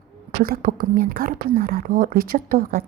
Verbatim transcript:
불닭볶음면 카르보나라로 리조또가